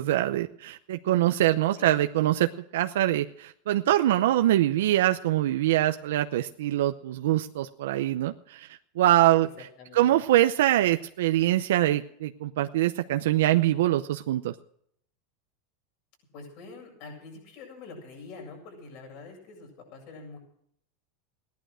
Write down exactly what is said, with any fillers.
O sea, de de conocer, ¿no? O sea, de conocer tu casa, de tu entorno, ¿no? Dónde vivías, cómo vivías, cuál era tu estilo, tus gustos por ahí, ¿no? Guau, ¿cómo Exactamente. fue esa experiencia de de compartir esta canción ya en vivo los dos juntos? Pues fue al principio yo no me lo creía, ¿no? Porque la verdad es que sus papás eran muy